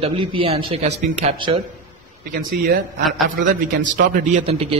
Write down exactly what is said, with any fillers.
W P A handshake has been captured. We can see here. After that, we can stop the deauthentication.